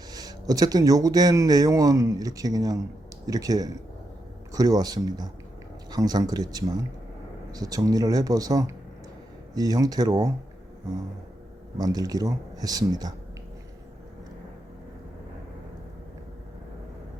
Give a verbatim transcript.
어쨌든 요구된 내용은 이렇게 그냥 이렇게 그려왔습니다. 항상 그랬지만. 그래서 정리를 해봐서 이 형태로 어, 만들기로 했습니다.